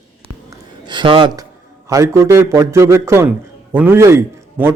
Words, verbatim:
সাত হাইকোর্টের পর্যবেক্ষণ অনুযায়ী মোট